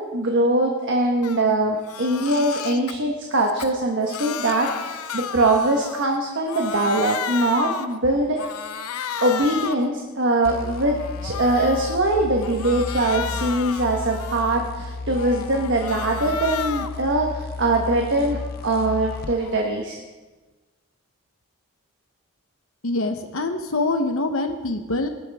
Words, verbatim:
growth, and uh, India's ancient sculptures understood that the progress comes from the dialogue, not build obedience, uh, which uh, is why the debate are seen as a path to wisdom that rather than the uh, threatened uh, territories. Yes, and so you know when people